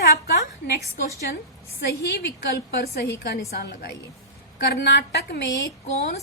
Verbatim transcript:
आपका next question, सही विकल्प पर सही का निशान लगाइए। कर्नाटक में कौन